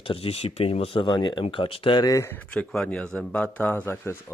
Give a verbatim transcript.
czterdzieści pięć mocowanie M K cztery, przekładnia zębata, zakres